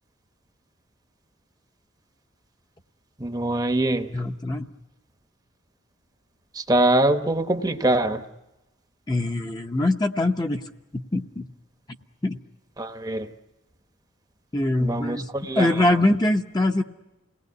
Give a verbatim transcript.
No hay, ¿Qué eh, otra? está un poco complicada. Eh, no está tanto ahorita. A ver, Eh, vamos pues, con eh, la... realmente estás